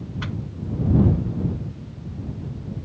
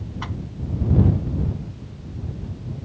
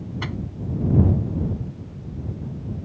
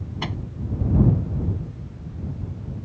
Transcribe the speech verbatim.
(no speech)